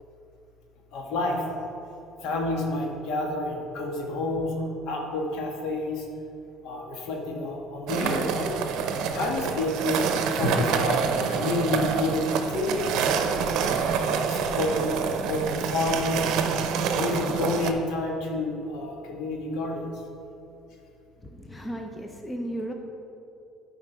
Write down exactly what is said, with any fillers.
of life. Families might gather in cozy homes or outdoor cafes, uh, reflecting on, on nature. Kind spaces become community devoting time to uh, community gardens. Ah, yes, in Europe